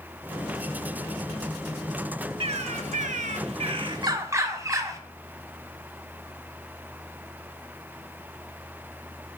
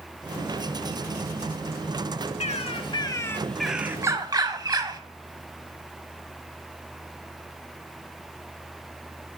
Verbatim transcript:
(no speech)